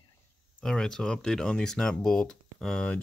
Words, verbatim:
Alright, so update on the snap bolt. Uh,